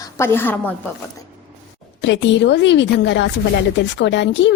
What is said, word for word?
పరిహారం అయిపోతాయి. ప్రతిరోజు ఈ విధంగా రాశి ఫలాలు తెలుసుకోవడానికి